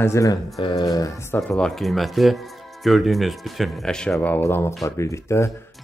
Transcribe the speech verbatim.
Mənzilin e, start olaraq qiyməti gördüyünüz bütün əşya və avadanlıqlar birlikdə